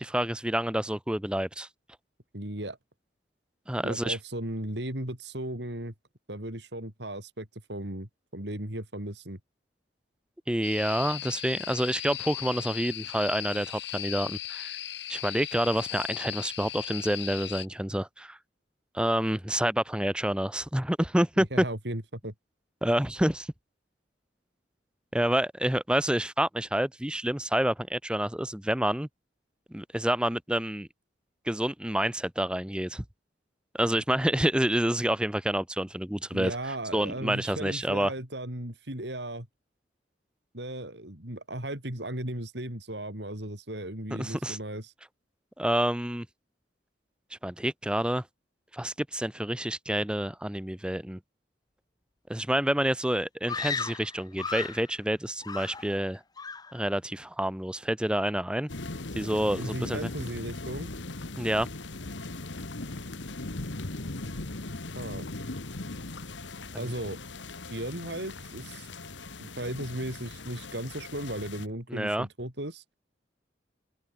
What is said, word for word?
Die Frage ist, wie lange das so cool bleibt. Ja. Also ich, auf so ein Leben bezogen, da würde ich schon ein paar Aspekte vom, vom Leben hier vermissen. Ja, deswegen, also ich glaube, Pokémon ist auf jeden Fall einer der Top-Kandidaten. Ich überlege gerade, was mir einfällt, was überhaupt auf demselben Level sein könnte. Ähm, Cyberpunk Edge Runners. Ja, auf jeden Fall. Ja. Ja, weil, weißt du, ich frage mich halt, wie schlimm Cyberpunk Edge Runners ist, wenn man, ich sag mal, mit einem gesunden Mindset da reingeht. Also ich meine, das ist auf jeden Fall keine Option für eine gute Welt. Ja, so also meine ich das nicht, aber halt dann viel eher ne, ein halbwegs angenehmes Leben zu haben. Also das wäre irgendwie nicht so nice. ähm, ich überlege gerade, was gibt's denn für richtig geile Anime-Welten? Also ich meine, wenn man jetzt so in Fantasy-Richtung geht, wel welche Welt ist zum Beispiel relativ harmlos? Fällt dir da eine ein, die so, so ein bisschen... Fantasy-Richtung? Ja. Also, Hirn halt ist verhältnismäßig nicht ganz so schlimm, weil er dämonenkönig ja. tot ist.